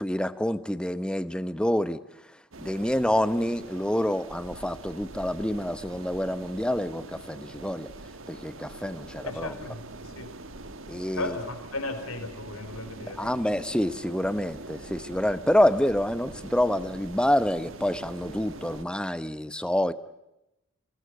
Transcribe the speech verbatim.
i racconti dei miei genitori, dei miei nonni, loro hanno fatto tutta la prima e la seconda guerra mondiale col caffè di cicoria, perché il caffè non c'era proprio. E... Ah beh sì, sicuramente, sì, sicuramente, però è vero, eh, non si trova dai bar che poi hanno tutto ormai, soia.